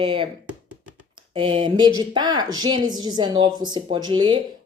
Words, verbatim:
é, meditar, Gênesis dezenove você pode ler,